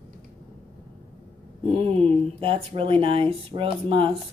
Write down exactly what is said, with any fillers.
Mmm, that's really nice. Rose musk.